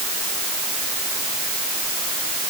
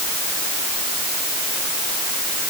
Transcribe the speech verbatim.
(no speech)